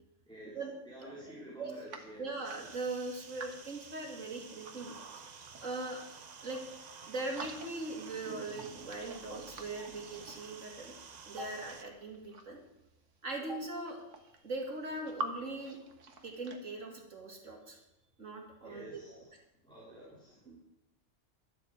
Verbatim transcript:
But They always keep remembrance. Yes. yeah, the sw- things were very healthy. Uh, like there might be uh, like wild dogs where we can see that uh, they are attacking people. I think so. They could have only taken care of those dogs, not all the Yes. dogs. All the dogs.